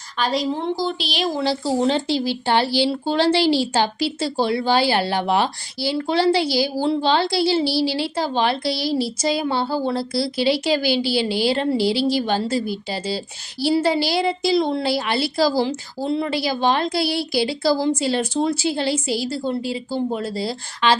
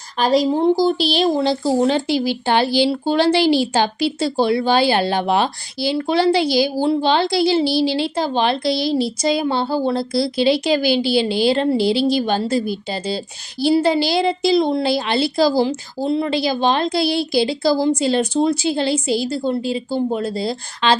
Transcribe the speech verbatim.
அதை முன்கூட்டியே உனக்கு உணர்த்திவிட்டால் என் குழந்தை நீ தப்பித்து கொள்வாய் அல்லவா? என் குழந்தையே, உன் வாழ்க்கையில் நீ நினைத்த வாழ்க்கையை நிச்சயமாக உனக்கு கிடைக்க வேண்டிய நேரம் நெருங்கி வந்துவிட்டது. இந்த நேரத்தில் உன்னை அழிக்கவும் உன்னுடைய வாழ்க்கையை கெடுக்கவும் சிலர் சூழ்ச்சிகளை செய்து கொண்டிருக்கும் பொழுது